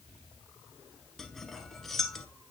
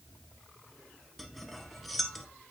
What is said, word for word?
(no speech)